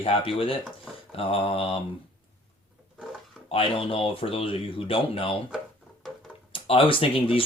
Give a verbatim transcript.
happy with it. Um, I don't know, for those of you who don't know, I was thinking these